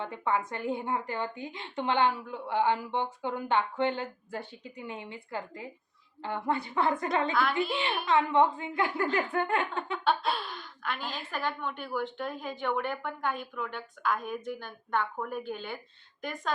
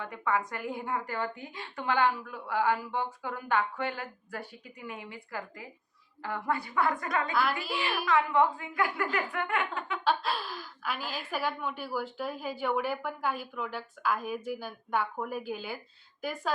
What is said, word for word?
ते पार्सल येणार तेव्हा ती तुम्हाला अनब्लो अनबॉक्स करून दाखवेल, जशी की ती नेहमीच करते. माझे पार्सल आले की अनबॉक्सिंग करते त्याचं. आणि एक सगळ्यात मोठी गोष्ट, हे जेवढे पण काही प्रोडक्ट्स आहेत जे दाखवले गेलेत ते